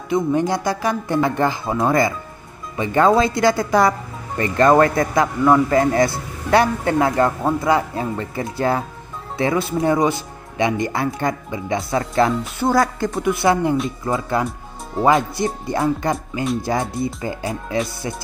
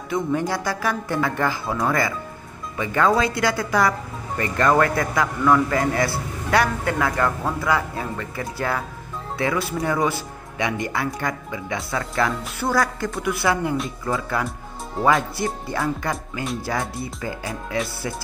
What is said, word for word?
itu menyatakan tenaga honorer, pegawai tidak tetap, pegawai tetap non P N S, dan tenaga kontrak yang bekerja terus-menerus dan diangkat berdasarkan surat keputusan yang dikeluarkan wajib diangkat menjadi P N S secara